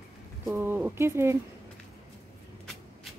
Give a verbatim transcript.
तो okay friend.